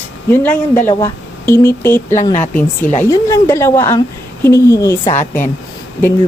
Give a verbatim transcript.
Yun lang yung dalawa. Imitate lang natin sila. Yun lang dalawa ang hinihingi sa atin. Then we